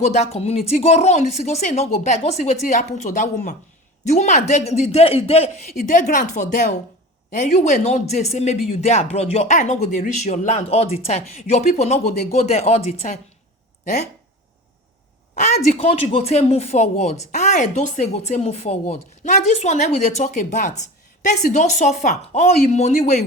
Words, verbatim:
go that community, he go run, he go say he no go buy, go see wetin happen to that woman. The woman dey e dey e dey e dey grant for there o. And you wey no dey say maybe you dey abroad, your eye no go dey reach your land all the time, your people no go dey go there all the time. Eh? How the country go take move forward? How Edo State go take move forward? Now this one eh we dey talk about. Person don suffer all him money wey